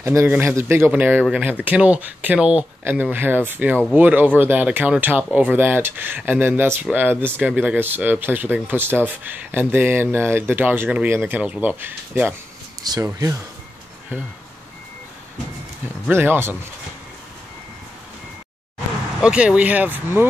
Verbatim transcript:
And then we're going to have this big open area. We're going to have the kennel, kennel, and then we have, you know, wood over that, a countertop over that, and then that's uh, this is going to be like a, a place where they can put stuff, and then uh, the dogs are going to be in the kennels below. Yeah, so yeah, yeah, yeah, really awesome. Okay, we have moved.